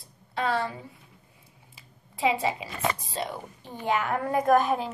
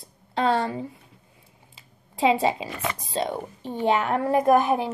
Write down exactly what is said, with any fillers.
um, ten seconds. So, yeah, I'm going to go ahead and